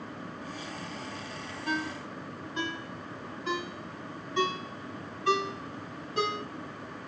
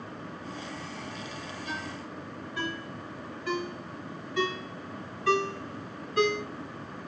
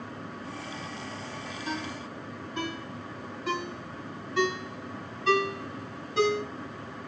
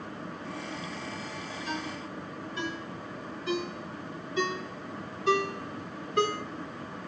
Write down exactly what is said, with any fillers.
(no speech)